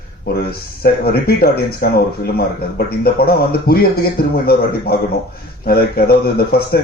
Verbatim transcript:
ஒரு ரிப்பீட் ஆடியன்ஸ்க்கான ஒரு ஃபிலிமா இருக்காது. பட் இந்த படம் வந்து புரியறதுக்கே திரும்ப இன்னொரு வாட்டி பார்க்கணும். லைக் அதாவது இந்த ஃபர்ஸ்ட் டைம்